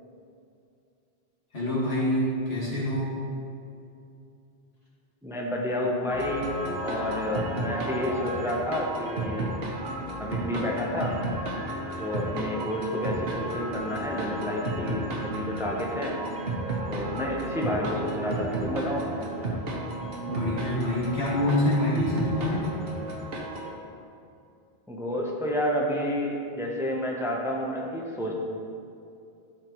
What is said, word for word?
Hello भाई, कैसे हो? मैं बढ़िया हूँ भाई। और अ, मैं अभी सोच रहा था कि अभी फ्री बैठा था, तो अपने गोल्स को कैसे फुलफिल करना है, मतलब लाइफ की अभी जो टारगेट है, तो मैं इसी बारे में सोच रहा था। तुम बताओ। बढ़िया है भाई। क्या गोल्स हैं भाई वैसे तुम्हारे? गोल्स तो यार अभी जैसे मैं चाहता हूँ ना कि सोच